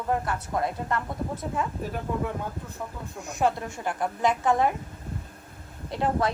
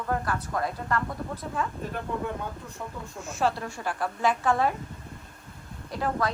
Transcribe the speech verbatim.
Over কাজ করা। এটার দাম কত পড়ছে ভাই? এটা পড়বে মাত্র সতেরোশো টাকা। সতেরোশো টাকা। ব্ল্যাক কালার, এটা হোয়াইট